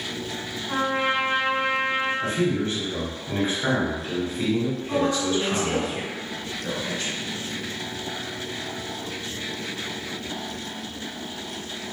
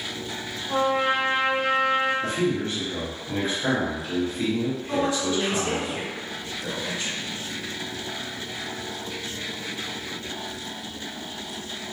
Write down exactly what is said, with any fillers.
A few years ago, an experiment in feeding of pigs was tried.